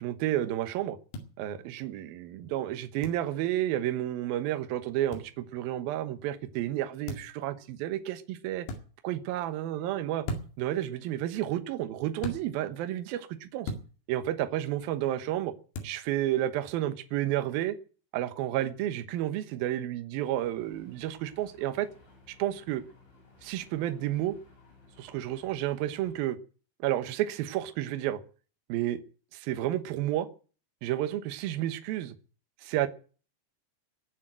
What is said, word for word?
monter, heu, dans ma chambre, heu, je me dans j'étais énervé, il y avait mon ma mère, je l'entendais un petit peu pleurer en bas, mon père qui était énervé, furax, il disait: «Mais qu'est-ce qu'il fait? Pourquoi il parle? Nin nin nin» et moi, dans ma tête, je me dis: «Mais vas-y, retourne, retourne-y, va va lui dire ce que tu penses» et en fait, après, je m'enferme dans ma chambre, je fais la personne un petit peu énervée, alors qu'en réalité, j'ai qu'une envie, c'est d'aller lui dire, heu, lui dire ce que je pense et en fait, je pense que si je peux mettre des mots sur ce que je ressens, j'ai l'impression que alors je sais que c'est fort ce que je vais dire, mais c'est vraiment pour moi. J'ai l'impression que si je m'excuse, c'est à